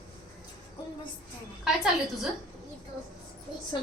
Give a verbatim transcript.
काय चाललंय तुझं?